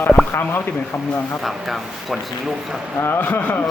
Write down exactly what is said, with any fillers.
สามคำครับที่เป็นคำเมืองครับสามคำฝนทิ้งลูกครับ